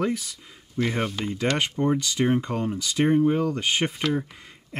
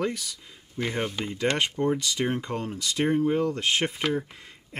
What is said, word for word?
place. We have the dashboard, steering column and steering wheel, the shifter,